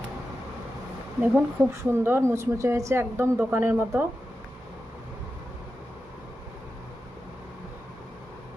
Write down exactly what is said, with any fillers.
দেখুন খুব সুন্দর মুচমুচে হয়েছে, একদম দোকানের মতো।